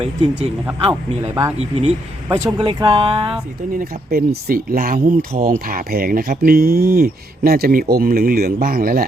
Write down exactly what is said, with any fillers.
จริงๆนะครับเอ้ามีอะไรบ้าง อี พี นี้ไปชมกันเลยครับสีต้นนี้นะครับเป็นศิลาหุ้มทองผ่าแผงนะครับนี่น่าจะมีอมเหลืองๆบ้างแล้วแหละ